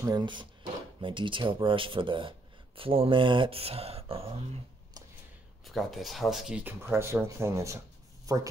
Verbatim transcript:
attachments, my detail brush for the floor mats. Um, forgot this Husky compressor thing. It's